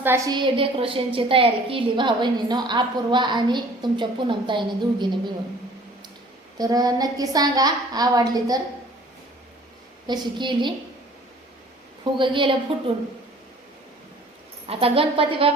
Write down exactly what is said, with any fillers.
अशी डेकोरेशनची तयारी केली भाऊ बहिणीनं, अपूर्वा आणि तुमच्या पूनम ताईने दोघीने मिळून. तर नक्की सांगा आवडली तर कशी केली. फुग गेलं फुटून. आता गणपती